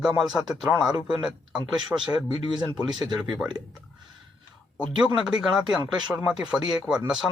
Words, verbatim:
મુદ્દામાલ સાથે ત્રણ આરોપીઓને અંકલેશ્વર શહેર બી ડિવિઝન પોલીસે ઝડપી પાડ્યા હતા. ઉદ્યોગ નગરી ગણાતી અંકલેશ્વરમાંથી ફરી એકવાર નશા